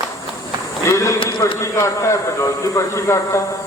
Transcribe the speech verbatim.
Diesel की पर्ची काटता है, पेट्रोल की पर्ची काटता है।